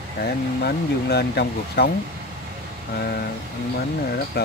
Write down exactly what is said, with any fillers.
để anh Mến vươn lên trong cuộc sống. À, anh Mến rất là